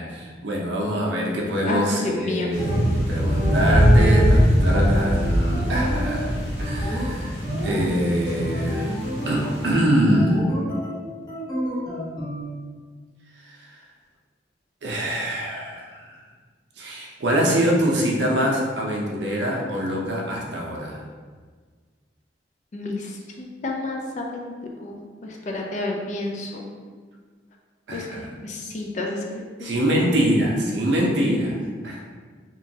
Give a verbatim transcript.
Bueno, vamos a ver qué podemos ah, Dios mío. preguntarte. Eh, ¿Cuál ha sido tu cita más aventurera o loca hasta ahora? Mi cita más aventurera. Espérate, a ver, pienso. Pues, citas, es que Sin mentiras, sin mentiras.